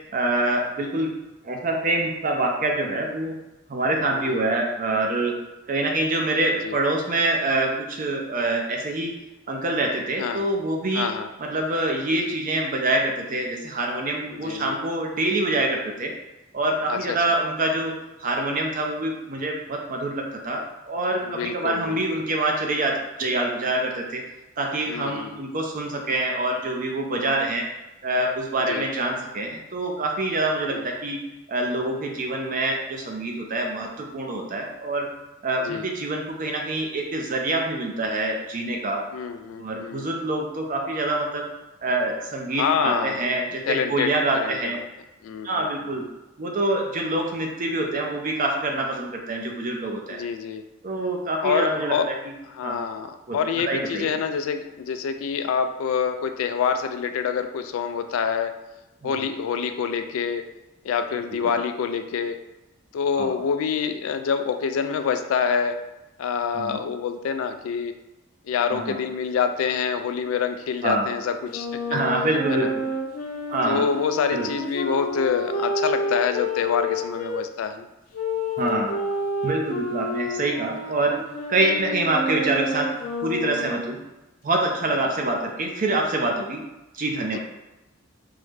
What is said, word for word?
अ, बिल्कुल ऐसा सेम सा वाक़या जो है वो हमारे साथ भी हुआ है और कहीं न कहीं जो मेरे जी। पड़ोस में अ, कुछ अ, ऐसे ही अंकल रहते थे, हाँ, तो वो भी हाँ, हाँ। मतलब ये चीज़ें बजाया करते थे, जैसे हारमोनियम वो जी, शाम जी। को डेली बजाया करते थे और काफ़ी अच्छा, ज़्यादा अच्छा। उनका जो हारमोनियम था, वो भी मुझे बहुत मधुर लगता था और कभी-कभार बिल्कुल, हम भी बिल्कुल। उनके वहाँ चले जात जया जाया करते थे, ताकि हुँ, हम हुँ। उनको सुन सकें और जो भी वो बजा रहे हैं अ, उस बारे में जी। जान सकें। तो काफ़ी ज़्यादा मुझे लगता है कि अ, लोगों के जीवन में जो संगीत होता है, महत्वपूर्ण होता है और अ, उनके जी। जीवन को कहीं न कहीं एक ज़रिया भी मिलता है जीने का हुँ, हुँ, और हुँ। बुज़ुर्ग लोग तो काफ़ी ज़्यादा मतलब अ, संगीत गाते हाँ, हैं, जैसे टैलेंटेड होलियाँ गाते टैलेंटेड हैं। होते हैं। हुँ, हाँ, हुँ, हुँ। बिल्कुल। वो तो जो लोक नृत्य भी होते हैं, वो भी काफ़ी करना पसंद करते हैं, जो बुज़ुर्ग लोग होते हैं। जी, जी। तो काफ़ी और ज़्यादा मुझे औ लगता है कि हाँ, हाँ, बोल और ये भी बताइए, चीज़ें हैं बताइए? ना जैसे जैसे कि आप कोई त्योहार से रिलेटेड अगर कोई सॉन्ग होता है, होली हुँ। होली को लेके या फिर बिल्कुल। दिवाली को लेके, तो हाँ। वो भी अ, जब ऑकेज़न में बजता है अ, हाँ। वो बोलते हैं ना कि यारों हाँ, के हाँ। दिल मिल जाते हैं, होली में रंग खिल हाँ। जाते हैं, ऐसा कुछ, हाँ, बिल्कुल, है ना? बिल्कुल। हाँ, तो हाँ। वो सारी ज़रूर। चीज़ भी बहुत अच्छा लगता है जब त्योहार के समय में बजता है ना। हाँ। बिल्कुल, बिल्कुल, आपने सही कहा और कहीं न जी। कहीं मैं आपके विचारों के साथ पूरी तरह सहमत हूँ। बहुत अच्छा लगा आपसे बात करके, फिर आपसे बात होगी। जी, जी। धन्यवाद।